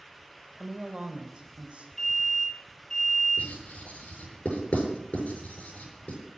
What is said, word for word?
coming along in sequence.